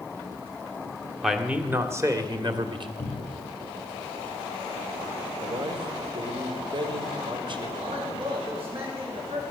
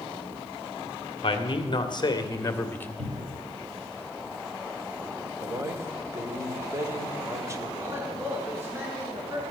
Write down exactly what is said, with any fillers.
I need not say he never became.